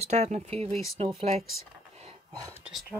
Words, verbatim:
Just adding a few wee snowflakes. Oh, just